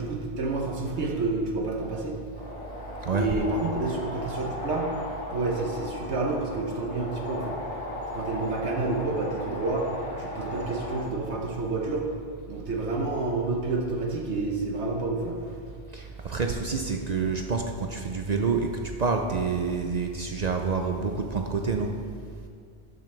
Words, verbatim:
tellement à faire souffrir que tu vois pas le temps passer. Ouais. Et par contre, quand t'es sur, sur du plat, ouais, c'est super lourd parce que tu t'ennuies un petit peu. Enfin, quand t'es dans ta canon, tu dois battre ton droit, tu te poses pas de questions, tu dois faire attention aux voitures. Donc t'es vraiment en mode pilote automatique et c'est vraiment pas ouf. Après, le souci, c'est que je pense que quand tu fais du vélo et que tu parles, t'es des sujets à avoir beaucoup de points de côté, non?